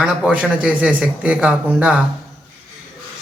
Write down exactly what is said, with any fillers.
ప్రాణపోషణ చేసే శక్తే కాకుండా